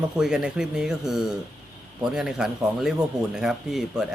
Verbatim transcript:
มาคุยกันในคลิปนี้ก็คือผลการแข่งขันของลิเวอร์พูลนะครับที่เปิด